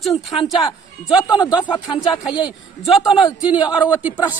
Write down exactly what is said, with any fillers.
जों थांचा जतन दफा थांचा खायै जतन दिनै अरवती